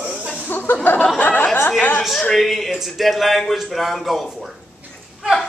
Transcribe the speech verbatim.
That's the Industry. It's a dead language, but I'm going for it.